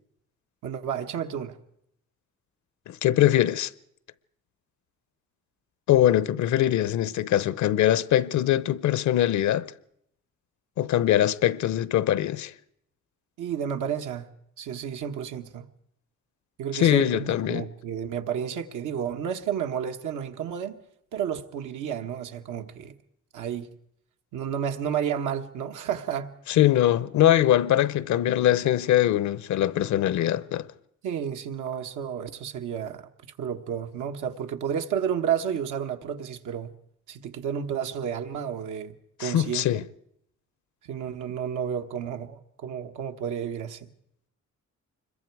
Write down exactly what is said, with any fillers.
Bueno, va, échame tú una. ¿Qué prefieres? O bueno, ¿qué preferirías en este caso? ¿Cambiar aspectos de tu personalidad o cambiar aspectos de tu apariencia? Y de mi apariencia, sí, sí, cien por ciento. Yo creo que sí hay Sí, yo aspectos como también. que de mi apariencia que digo, no es que me molesten o incomoden, pero los puliría, ¿no? O sea, como que ahí no, no me, no me haría mal, ¿no? Sí, no, no, igual para qué cambiar la esencia de uno, o sea, la personalidad, nada. Sí, sí, no, eso, eso sería, pues yo creo lo peor, ¿no? O sea, porque podrías perder un brazo y usar una prótesis, pero si te quitan un pedazo de alma o de conciencia, Sí, sí, no, no, no, no veo cómo, cómo, cómo podría vivir así.